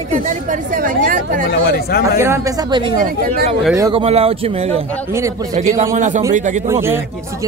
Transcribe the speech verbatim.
Hay que andar y parece a bañar para la guarizama. ¿A qué hora va a empezar, pues, mijo? Yo digo como a las ocho y media. Mire, por si aquí estamos en la sombrita, aquí estamos bien.